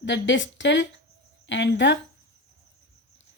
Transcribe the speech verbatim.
the distal and the